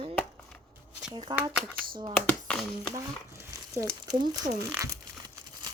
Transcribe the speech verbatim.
제가 접수하겠습니다. 이제 본품